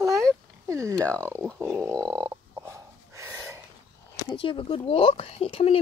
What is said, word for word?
Hello? Hello. Oh. Did you have a good walk? You're coming in.